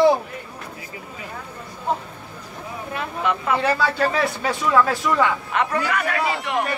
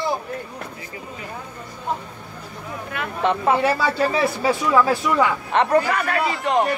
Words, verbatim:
Papà. Mire más que Messi, Mesula, Mesula. A procada, Guido.